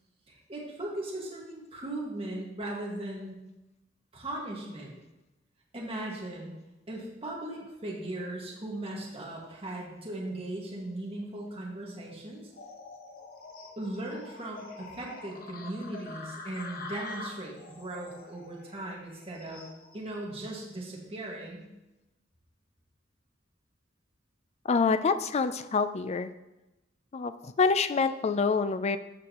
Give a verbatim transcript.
It focuses on improvement rather than punishment. Imagine if public figures who messed up had to engage in meaningful conversations, learn from affected communities, and demonstrate growth over time instead of, you know, just disappearing. Uh, that sounds healthier. Uh, punishment alone